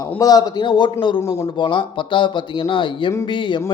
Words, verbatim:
ஒன்பதாவது பார்த்தீங்கன்னா ஓட்டுநர் உரிமை கொண்டு போகலாம். பத்தாவது பார்த்தீங்கன்னா எம்பி எம்எல்